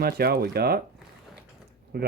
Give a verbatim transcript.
much all we got.